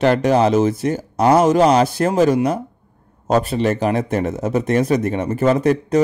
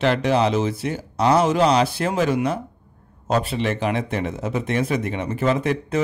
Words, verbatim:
കറക്റ്റായിട്ട് ആലോചിച്ച് ആ ഒരു ആശയം വരുന്ന ഓപ്ഷനിലേക്കാണ് എത്തേണ്ടത്. അത് പ്രത്യേകം ശ്രദ്ധിക്കണം. മിക്കവാറും തെറ്റ്